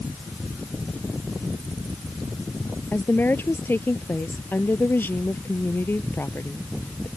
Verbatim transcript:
As the marriage was taking place under the regime of community property,